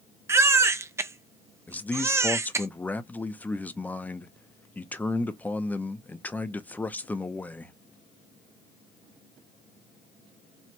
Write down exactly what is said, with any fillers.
As these thoughts went rapidly through his mind, he turned upon them and tried to thrust them away.